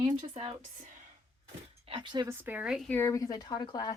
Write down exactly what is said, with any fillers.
I'm just out. I actually have a spare right here because I taught a class